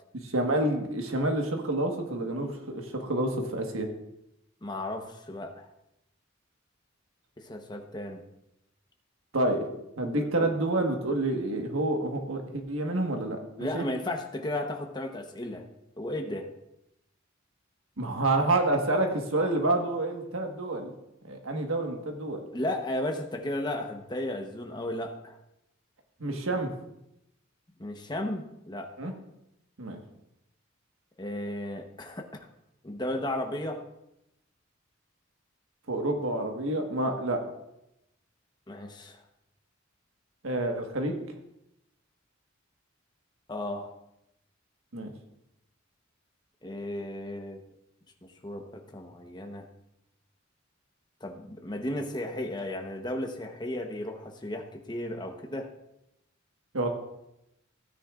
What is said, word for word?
شمال شمال الشرق الاوسط ولا جنوب الشرق الاوسط في اسيا؟ ما اعرفش بقى. اسأل سؤال تاني. طيب هديك ثلاث دول وتقول لي هو, هو هي منهم ولا لا، لا ما ماشي؟ ينفعش، انت كده هتاخد ثلاث اسئله، هو ايه ده؟ ما هو هقعد اسالك السؤال اللي بعده ايه الثلاث دول، انهي دوله من الثلاث دول؟ لا يا باشا انت كده لا هتضيق الزون قوي، لا. مش شام؟ من الشام لا. م? ماشي. إيه... الدولة دي عربية. في اوروبا وعربيه؟ ما لا. ماشي. آه الخليج؟ اه. ماشي. إيه... مش مشهورة بأكلة معينة. طب مدينة سياحية يعني دولة سياحية بيروحها سياح كتير أو كده؟ يلا.